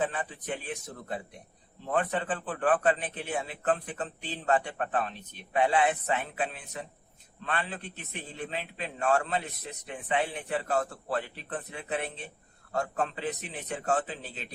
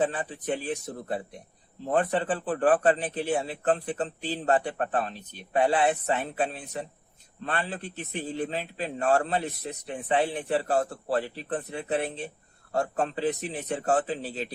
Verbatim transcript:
करना, तो चलिए शुरू करते हैं। मोहर सर्कल को ड्रॉ करने के लिए हमें कम से कम तीन बातें पता होनी चाहिए। पहला है साइन कन्वेंशन। मान लो कि किसी एलिमेंट पे नॉर्मल स्ट्रेस टेंसाइल नेचर का हो तो पॉजिटिव कंसिडर करेंगे और कंप्रेसिव नेचर का हो तो नेगेटिव।